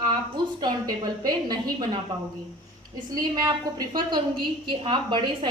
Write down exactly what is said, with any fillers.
आप उस turn table पे नहीं बना पाओगे। इसलिए मैं आपको प्रिफर करूंगी कि आप बड़े साइज